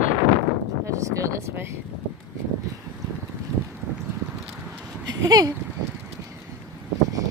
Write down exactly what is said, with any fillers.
I'll just go this way.